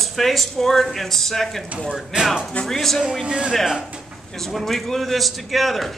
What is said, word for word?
face board and second board. Now, the reason we do that is when we glue this together,